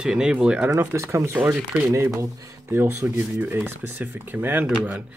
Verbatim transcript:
to enable it. I don't know if this comes already pre-enabled. They also give you a specific command to run.